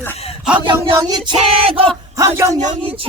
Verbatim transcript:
허경영이 최고, 허경영이 최고.